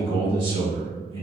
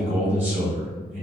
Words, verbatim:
gold and silver.